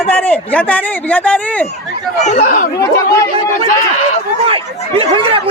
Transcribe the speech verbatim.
Biadari, biadari, biadari.